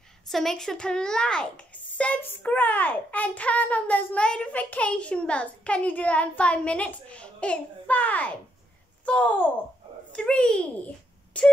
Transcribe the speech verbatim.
So make sure to like, subscribe, and turn on those notification bells. Can you do that in five minutes? In five, four, three,